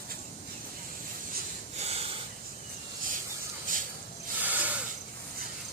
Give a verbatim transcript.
(no speech)